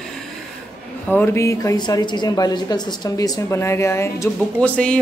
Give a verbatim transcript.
और भी कई सारी चीज़ें, बायोलॉजिकल सिस्टम भी इसमें बनाया गया है जो बुकों से ही